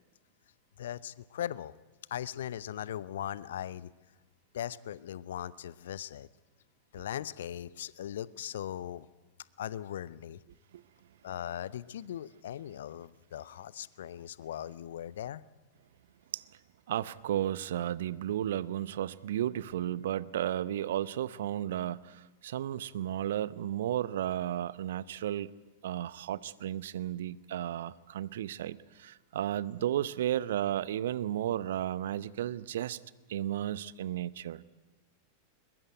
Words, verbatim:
That's incredible. Iceland is another one I desperately want to visit. The landscapes look so otherworldly. Uh, did you do any of the hot springs while you were there? Of course, uh, the Blue Lagoons was beautiful, but uh, we also found uh, some smaller, more uh, natural uh, hot springs in the uh, countryside. Uh, those were uh, even more uh, magical, just immersed in nature.